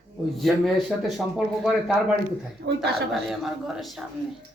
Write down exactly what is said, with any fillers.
ওই যে মেয়ের সাথে সম্পর্ক করে তার বাড়ি কোথায়? ওই পাশে বাড়ি, আমার ঘরের সামনে।